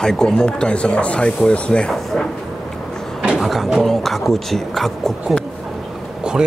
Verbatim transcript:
最高、木谷さんが最高ですね。あかん、この角打ち、角こここれ